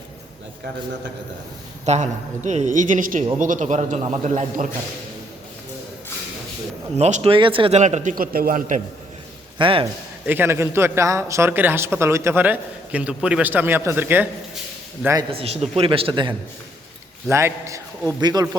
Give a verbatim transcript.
Current না থাকে তাহা না, এটা এই জিনিসটি অবগত করার জন্য আমাদের লাইট দরকার। নষ্ট হয়ে গেছে জেনারেটর ঠিক করতে ওয়ান টাইম। হ্যাঁ, এখানে কিন্তু একটা সরকারি হাসপাতাল হইতে পারে, কিন্তু পরিবেশটা আমি আপনাদেরকে দেখাইতেছি, শুধু পরিবেশটা দেখেন। লাইট ও বিকল্প